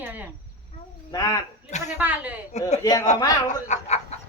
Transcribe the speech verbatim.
เนี่ยนั่นรีบไปในบ้านเลยเออแยกออกมา